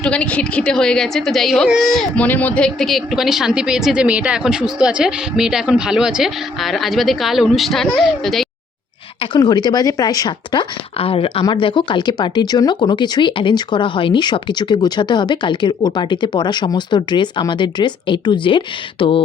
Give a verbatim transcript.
একটুখানি খিটখিটে হয়ে গেছে। তো যাই হোক, মনের মধ্যে থেকে একটুখানি শান্তি পেয়েছে যে মেয়েটা এখন সুস্থ আছে, মেয়েটা এখন ভালো আছে। আর আজ বাদে কাল অনুষ্ঠান। তো যাই এখন ঘড়িতে বাজে প্রায় সাতটা। আর আমার দেখো কালকে পার্টির জন্য কোনো কিছুই অ্যারেঞ্জ করা হয়নি, সব কিছুকে গোছাতে হবে। কালকের ওর পার্টিতে পরা সমস্ত ড্রেস, আমাদের ড্রেস এ টু জেড। তো